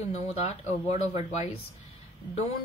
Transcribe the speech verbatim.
to know that a word of advice: don't